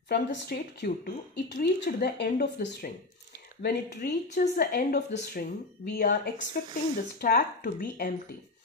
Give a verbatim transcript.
from the state Q two, it reached the end of the string. When it reaches the end of the string, we are expecting the stack to be empty.